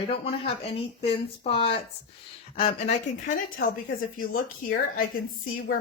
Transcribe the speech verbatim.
I don't want to have any thin spots. Um, and I can kind of tell because if you look here, I can see where